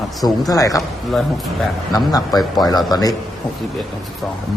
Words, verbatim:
สูงเท่าไหร่ครับร้อยหกสิบแปดน้ำหนักปล่อยๆเราตอนนี้หกสิบเอ็ดหกสิบสอง